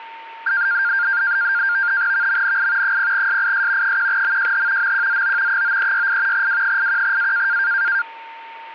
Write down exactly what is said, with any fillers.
(no speech)